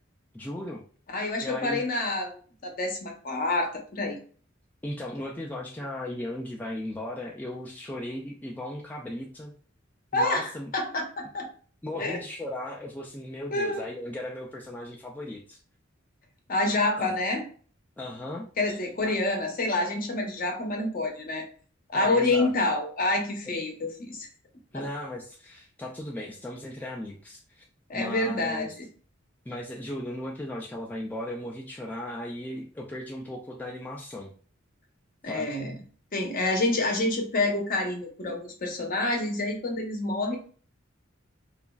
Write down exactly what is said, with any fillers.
Juro. Ah, eu acho E que eu parei aí, na, na décima quarta, por aí. então, no episódio que a Yang vai embora, eu chorei igual um cabrito. Nossa, morri de chorar. Eu falei assim, meu Deus, a Yang era meu personagem favorito. A japa, né? Aham. Quer dizer, coreana, sei lá, a gente chama de japa, mas não pode, né? A É, exato. oriental. Ai, que feio que eu fiz. Não, mas tá tudo bem, estamos entre amigos. É Mas, verdade. mas juro, no episódio que ela vai embora, eu morri de chorar, aí eu perdi um pouco da animação, sabe? É, tem, é, a gente, a gente pega o carinho por alguns personagens, e aí quando eles morrem,